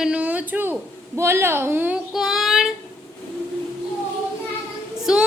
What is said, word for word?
નું છું. બોલો હું કોણ?